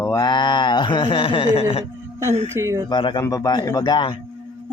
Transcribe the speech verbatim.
Wow. Para kang babae baga.